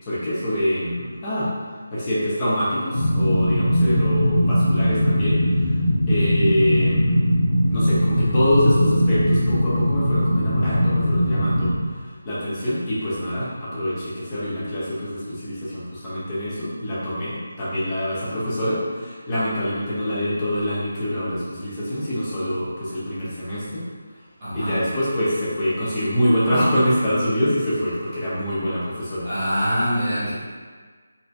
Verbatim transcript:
¿Sobre qué? Sobre, ah, accidentes traumáticos o digamos cerebrovasculares también. Eh, no sé, como que todos estos aspectos poco a poco me fueron como enamorando, me fueron llamando la atención y pues nada, aproveché que se abrió una clase pues, de especialización justamente en eso, la tomé, también la daba esa profesora, lamentablemente no la dio todo el año que duraba la especialización, sino solo pues el primer semestre. Ajá. Y ya después pues se fue a conseguir muy buen trabajo en Estados Unidos y se fue porque era muy buena profesora. Ah, mira.